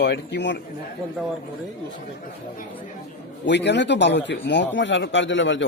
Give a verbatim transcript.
এটা কি মহকুমা দেওয়ার পরে ওইখানে তো ভালো ছিল, মহকুমা স্মারক কার্যালয়